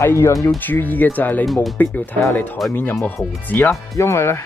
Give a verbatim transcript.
第二樣要注意嘅就係你冇必要睇下你台面有冇毫子啦，因為咧